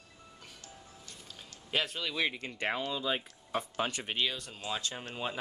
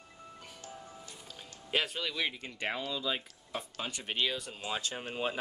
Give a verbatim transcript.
Yeah, it's really weird. You can download like a bunch of videos and watch them and whatnot.